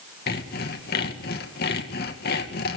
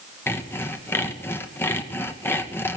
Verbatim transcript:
(no speech)